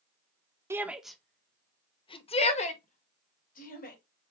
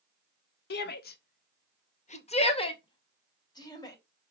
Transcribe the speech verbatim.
Damn it! Damn it! Damn it!